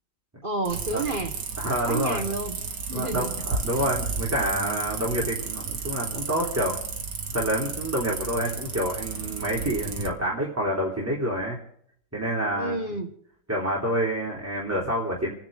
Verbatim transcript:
Ồ, sướng nè, À, đúng sẵn rồi. sàng luôn. Mà đồng đúng rồi, với cả đồng nghiệp thì nói chung là cũng tốt, kiểu phần lớn đồng nghiệp của tôi ấy cũng kiểu anh mấy chị kiểu tám x hoặc là đầu chín x rồi ấy. Thế nên là Ừm. kiểu mà tôi em nửa sau của chín